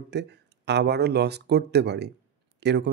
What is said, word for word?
আবারও লস করতে পারি এরকম